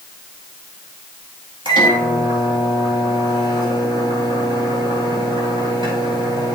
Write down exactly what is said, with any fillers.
(no speech)